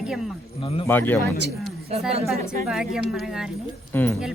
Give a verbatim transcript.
భాగ్యమ్మ భాగ్యమ్మ సర్పంచ్ భాగ్యమ్మ గారిని